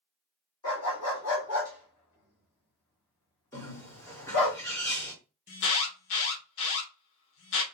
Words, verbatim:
(no speech)